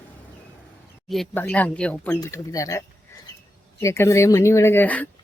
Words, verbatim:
gate ಬಾಗಿಲ ಹಂಗೆ open ಬಿಟ್ಟಿದ್ದಾರೆ, ಯಾಕಂದರೆ ಮನೆ ಒಳಗೆ